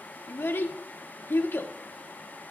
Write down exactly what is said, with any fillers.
Ready? Here we go.